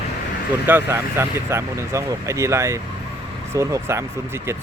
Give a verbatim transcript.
ศูนย์ เก้า สาม สาม เจ็ด สาม หก หนึ่ง สอง หก ไอ ดี ไลน์ ศูนย์ หก สาม ศูนย์ สี่ เจ็ด